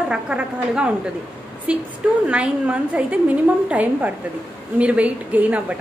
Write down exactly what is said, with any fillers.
రకరకాలుగా ఉంటుంది. Six to nine months అయితే మినిమం టైం పడుతుంది మీరు వెయిట్ గెయిన్ అవ్వటం.